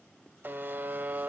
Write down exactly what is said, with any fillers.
(no speech)